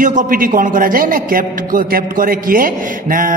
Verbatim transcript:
द्वितीय कॉपीटी कौन करा जाए ना केप्ट केप्ट करे किए ना